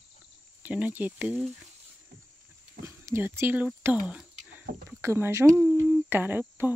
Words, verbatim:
cho nó chỉ tứ giờ chi lút tỏ cứ mà rung cả đó po